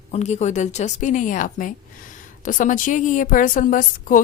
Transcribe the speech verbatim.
उनकी कोई दिलचस्पी नहीं है आप में, तो समझिए कि ये पर्सन बस